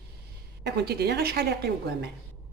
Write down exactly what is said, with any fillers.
Ad kent-id-iniɣ acḥal ay yeqqim deg waman.